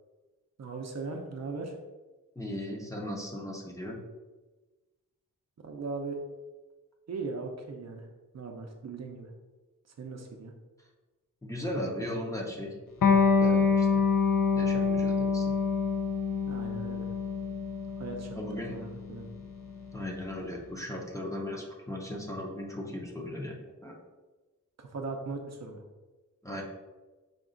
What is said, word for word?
Abi selam, ne haber? İyi. Sen nasılsın? Nasıl gidiyor? Vallahi abi iyi ya, okey yani. Normal, bildiğin gibi. Senin nasıl gidiyor? Güzel abi. Yolunda her şey. Devam işte. Yaşam mücadelesi. Aynen öyle. Hayat Ha şartları bugün falan filan. aynen öyle. Bu şartlardan biraz kurtulmak için sana bugün çok iyi bir soruyla geldim ben. Kafa dağıtmalık bir soru bu. Aynen.